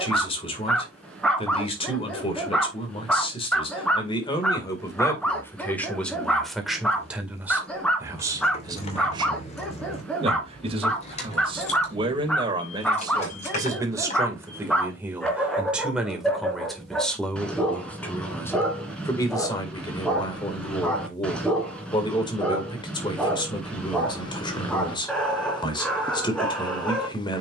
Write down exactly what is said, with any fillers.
Jesus was right, then these two unfortunates were my sisters, and the only hope of their purification was in my affection and tenderness. The house is a mansion. No, it is a palace, wherein there are many servants. It has been the strength of the Iron Heel, and too many of the comrades have been slow and weak to realize it. From either side we can hear the rattle and roar of war, while the automobile picked its way through smoking ruins and tottering walls. I stood between weeping men